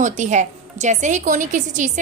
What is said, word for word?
होती है। जैसे ही कोनी किसी चीज़ से